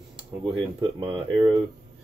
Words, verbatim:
I'll go ahead and put my arrow